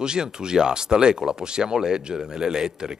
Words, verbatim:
così entusiasta, l'eco la possiamo leggere nelle lettere